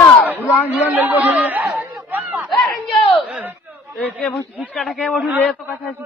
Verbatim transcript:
কে বসে শিক্ষাটা কে বসে তো কথা